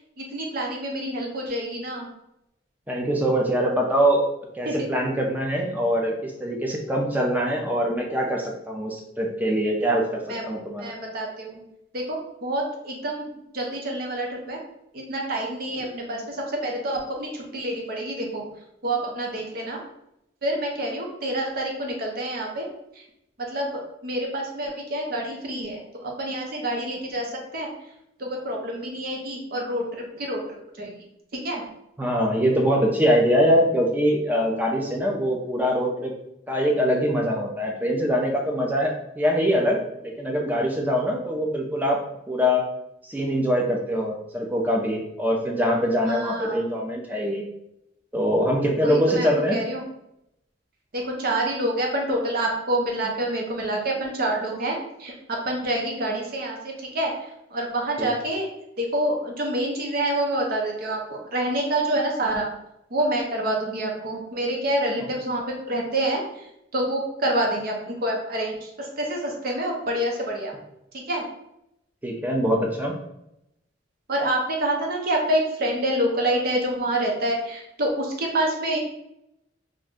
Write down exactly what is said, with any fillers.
इतनी प्लानिंग में मेरी हेल्प हो जाएगी ना। थैंक यू सो मच यार। बताओ कैसे प्लान करना है और किस तरीके से कब चलना है, और मैं क्या कर सकता हूँ उस ट्रिप के लिए, क्या हेल्प कर मैं सकता हूँ तुम्हारा। मैं बताती हूँ। देखो, बहुत एकदम जल्दी चलने वाला ट्रिप है। इतना टाइम नहीं है अपने पास में। सबसे पहले तो आपको अपनी छुट्टी लेनी पड़ेगी, देखो वो आप अपना देख लेना। फिर मैं कह रही हूँ तेरह तारीख को निकलते हैं यहाँ पे। मतलब मेरे पास में अभी क्या है, गाड़ी फ्री है तो अपन यहाँ से गाड़ी लेके जा सकते हैं। तो कोई प्रॉब्लम भी नहीं आएगी और रोड ट्रिप की रोड ट्रिप हो जाएगी। ठीक है। हाँ, ये तो बहुत अच्छी आइडिया है यार, क्योंकि अ, गाड़ी से ना वो पूरा रोड ट्रिप का एक अलग ही मजा होता है। ट्रेन से जाने का तो मजा है या है ही अलग, लेकिन अगर गाड़ी से जाओ ना तो वो बिल्कुल आप पूरा सीन एंजॉय करते हो सड़कों का भी, और फिर जहाँ पे जाना है वहाँ पे तो हाँ, एंजॉयमेंट है ही। तो हम कितने वही लोगों तो से मैं चल तो रहे कह हैं। रही हूँ। देखो चार ही लोग हैं अपन टोटल, आपको मिला के और मेरे को मिला के अपन चार लोग हैं। अपन जाएंगे गाड़ी से यहाँ से, ठीक है। और वहां ठीक। जाके देखो, जो मेन चीजें हैं वो मैं बता देती हूँ आपको। रहने का जो है ना सारा, वो मैं करवा दूंगी आपको। मेरे क्या है, रिलेटिव्स वहां पे रहते हैं। तो वो करवा देंगे अपन को अरेंज, सस्ते से सस्ते में और बढ़िया से बढ़िया। ठीक है। ठीक है, बहुत अच्छा। और आपने कहा था ना कि आपका एक फ्रेंड है, लोकलाइट है जो वहां रहता है। तो उसके पास में